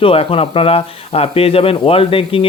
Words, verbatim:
তো এখন আপনারা পেয়ে যাবেন ওয়ার্ল্ড র্যাঙ্কিংয়ে